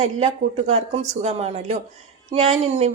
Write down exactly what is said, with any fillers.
എല്ലാ കൂട്ടുകാർക്കും സുഖമാണല്ലോ. ഞാൻ ഇന്ന്